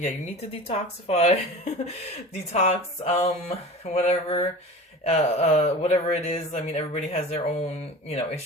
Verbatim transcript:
yeah, you need to detoxify, detox, um, whatever, uh, uh, whatever it is. I mean, everybody has their own, you know, issue.